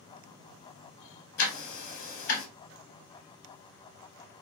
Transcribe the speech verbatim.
(no speech)